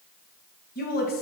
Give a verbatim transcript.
You will accept